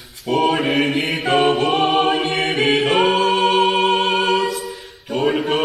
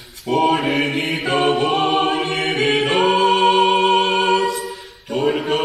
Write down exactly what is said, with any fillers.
В поле никого